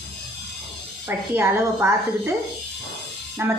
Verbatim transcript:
வட்டி அளவை பார்த்துக்கிட்டு நம்ம